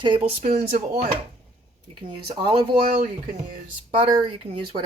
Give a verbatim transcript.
tablespoons of oil. You can use olive oil, you can use butter, you can use whatever.